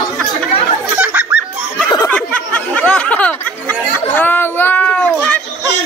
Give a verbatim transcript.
Wow, wow.